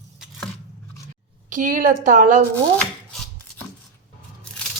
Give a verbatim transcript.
கீழே தளவும்